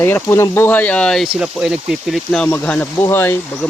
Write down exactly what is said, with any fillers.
Sa hirap po ng buhay ay sila po ay nagpipilit na maghanap buhay.